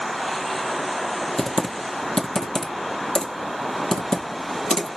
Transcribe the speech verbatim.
(no speech)